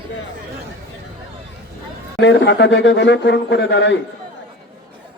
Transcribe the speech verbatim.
ফাঁকা জায়গাগুলো পূরণ করে দাঁড়াই।